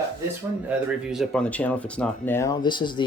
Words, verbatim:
This one, uh, the review's up on the channel if it's not now. This is the